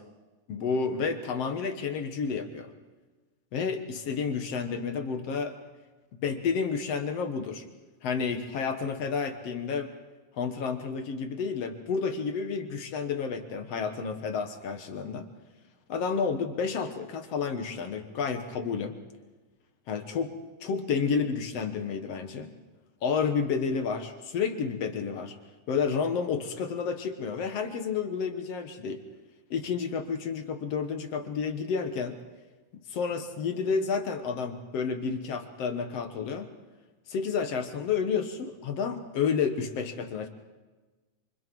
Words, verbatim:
Bu ve tamamıyla kendi gücüyle yapıyor. Ve istediğim güçlendirme de burada beklediğim güçlendirme budur. Hani hayatını feda ettiğinde Hunter x Hunter'daki gibi değil de buradaki gibi bir güçlendirme beklerim hayatının fedası karşılığında. Adam ne oldu? beş altı kat falan güçlendi. Gayet kabulüm. Yani çok çok dengeli bir güçlendirmeydi bence. Ağır bir bedeli var. Sürekli bir bedeli var. Böyle random otuz katına da çıkmıyor ve herkesin de uygulayabileceği bir şey değil. İkinci kapı, üçüncü kapı, dördüncü kapı diye giderken sonra yedide zaten adam böyle bir iki hafta nakat oluyor. sekiz açarsan da ölüyorsun. Adam öyle üç beş katına